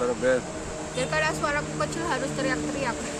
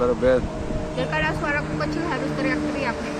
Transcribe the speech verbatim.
Berbeda. Jadi kalau suaraku kecil habis teriak-teriak.